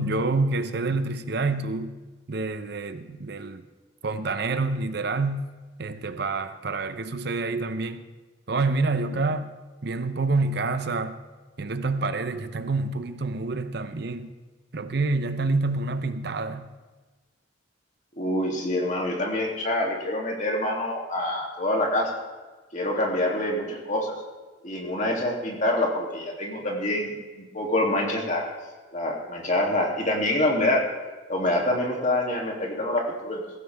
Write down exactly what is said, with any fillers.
Yo que sé de electricidad y tú de, de- del fontanero, literal, este, pa- para ver qué sucede ahí también. Oye, mira, yo acá viendo un poco mi casa, viendo estas paredes, ya están como un poquito mugres también. Creo que ya está lista para una pintada. Uy, sí, hermano, yo también, o sea, le quiero meter mano a toda la casa, quiero cambiarle muchas cosas y en una de esas es pintarla porque ya tengo también un poco las manchas largas, las manchadas largas y también la humedad, la humedad también me está dañando, me está quitando la pintura, entonces